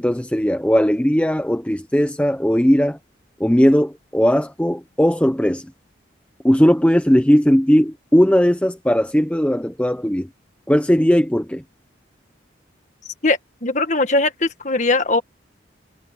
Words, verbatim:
Entonces sería o alegría, o tristeza, o ira, o miedo, o asco, o sorpresa. O solo puedes elegir sentir una de esas para siempre durante toda tu vida. ¿Cuál sería y por qué? Es que yo creo que mucha gente escogería